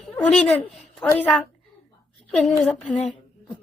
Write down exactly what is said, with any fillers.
우리는 더 이상 백룡 사편을